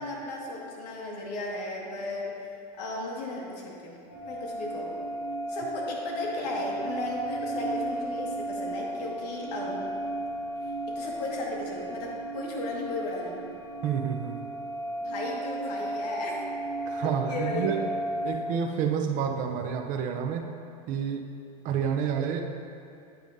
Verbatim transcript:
अपना सोचना नजरिया है, पर आ, मुझे नहीं अच्छा लगता, मैं कुछ भी कहूँ। सबको एक पता क्या है, लैंग्वेज उस लैंग्वेज में मुझे इसलिए पसंद है क्योंकि एक तो सबको एक साथ लेके चलो, मतलब कोई छोटा नहीं कोई बड़ा नहीं, भाई तो भाई है। हाँ, ये ये एक फेमस बात है हमारे यहाँ पे हरियाणा में कि हरियाणा वाले